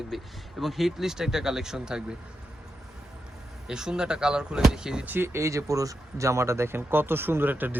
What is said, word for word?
থাকবে এবং hit list একটা কালেকশন থাকবে। এই সুন্দর একটা কালার খুলে দেখিয়ে দিচ্ছি। এই যে পুরো জামাটা দেখেন কত সুন্দর একটা